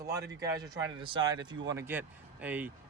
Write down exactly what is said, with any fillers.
A lot of you guys are trying to decide if you want to get a